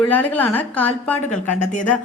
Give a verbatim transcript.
തൊഴിലാളികളാണ് കാൽപ്പാടുകൾ കണ്ടെത്തിയത്.